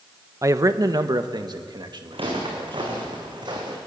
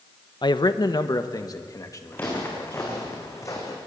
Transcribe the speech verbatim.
I have written a number of things in connection with technology.